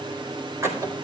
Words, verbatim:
(no speech)